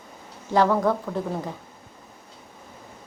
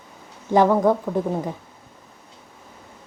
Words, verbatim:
லவங்கம் போட்டுக்கணுங்க.